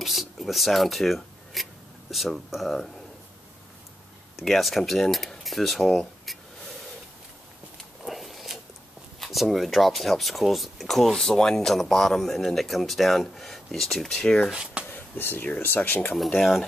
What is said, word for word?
with sound too. So uh, the gas comes in through this hole. Some of it drops and helps cools it cools the windings on the bottom, and then it comes down these tubes here. This is your suction coming down.